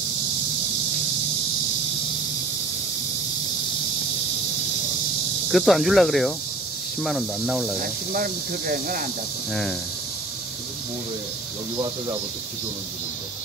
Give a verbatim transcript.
그것도 안 줄라 그래요. 십만 원도 안 나올라 그래요. 아, 십만 원 밑으로 되는 건 안 잡고. 예. 지금 뭐래? 여기 와서 잡아도 기도는 주는데.